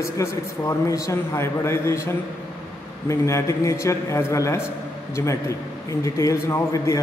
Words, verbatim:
Discuss its formation, hybridization, magnetic nature as well as geometry in details now with the